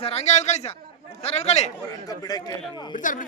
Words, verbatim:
sir ಹಂಗೆ ಹೇಳ್ಕೊಳ್ಳಿ sir sir ಹೇಳ್ಕೊಳ್ಳಿ